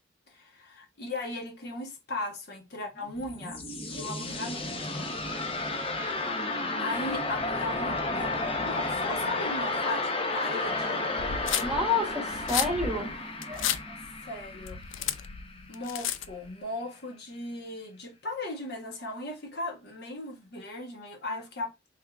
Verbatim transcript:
E aí ele cria um espaço entre a unha e o alongamento. Aí a mulher pega como se fosse uma faixa de parede. Nossa, sério? Sério. Mofo, mofo de, de parede mesmo, assim, a unha fica meio verde, meio... Aí eu fiquei